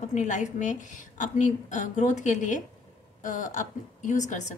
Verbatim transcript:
अपनी लाइफ में अपनी ग्रोथ के लिए आप यूज़ कर सकते हैं।